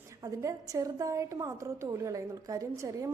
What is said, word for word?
അതിൻ്റെ ചെറുതായിട്ട് മാത്രമേ തോല് കളയുന്നുള്ളൂ. കാര്യം ചെറിയ